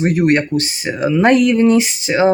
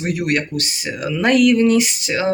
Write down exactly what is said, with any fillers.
свою якусь наївність,